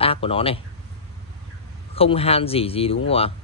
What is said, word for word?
ác của nó này. Không han gì gì đúng không ạ?